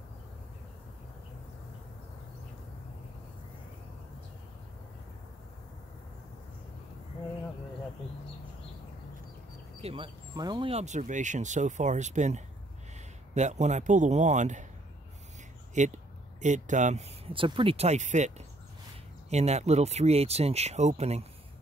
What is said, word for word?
They're not very happy. Okay, my, my only observation so far has been that when I pull the wand, it it um, it's a pretty tight fit in that little three eighths inch opening.